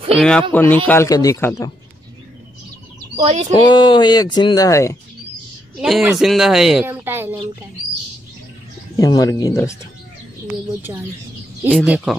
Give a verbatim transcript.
मैं आपको निकाल के दिखाता हूँ। और इसमें ओह एक जिंदा है, एक जिंदा है, एक लेमटा है, लेमटा है। ये मुर्गी दोस्तों, ये वो चार, ये देखो